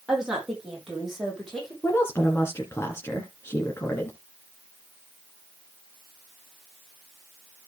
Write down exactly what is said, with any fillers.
I was not thinking of doing so particularly. What else but a mustard plaster? She retorted.